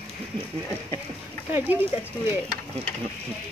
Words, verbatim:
Tadi kita suwe.